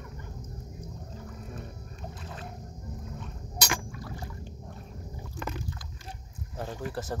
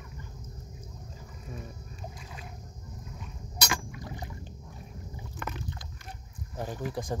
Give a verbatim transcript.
Aragoi kasag